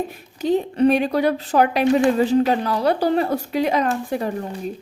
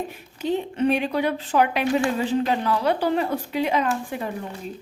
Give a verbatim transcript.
कि मेरे को जब शॉर्ट टाइम में रिविज़न करना होगा तो मैं उसके लिए आराम से कर लूँगी।